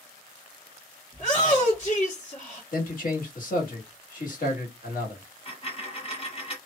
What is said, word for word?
Oh, jeez! Then to change the subject, she started another.